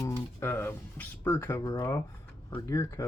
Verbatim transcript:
uh, spur cover off, or gear cover.